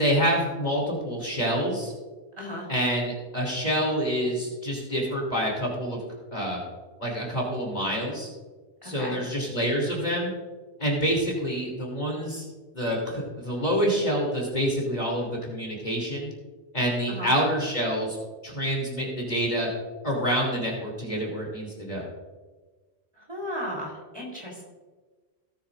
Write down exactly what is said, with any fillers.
They have multiple shells, and a shell is just differed by a couple of c uh, like, a couple of miles. So, Okay. there's just layers of them, and basically, the ones the c the lowest shell does basically all of the communication, and the Uh-huh. outer shells transmit the data around the network to get it where it needs to go. Huh, interest